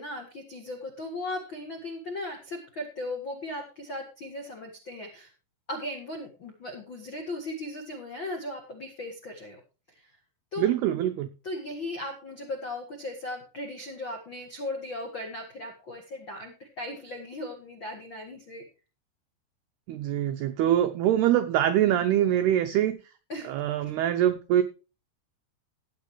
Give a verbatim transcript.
ना आपकी चीज़ों को, तो वो आप कहीं न कहीं पे ना एक्सेप्ट करते हो, वो भी आपके साथ चीज़ें समझते हैं। अगेन वो न गुज़रे तो उसी चीज़ों से हुए हैं ना जो आप अभी फेस कर रहे हो। तो बिल्कुल, बिल्कुल। तो यही आप मुझे बताओ कुछ ऐसा ट्रेडिशन जो आपने छोड़ दिया हो करना, फिर आपको ऐसे डाँट टाइप लगी हो अपनी दादी-नानी से? जी, जी। तो वो मतलब दादी-नानी मेरी ऐसी अ, मैं जब कोई